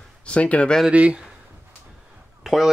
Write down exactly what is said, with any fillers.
Sink and a vanity, toilet.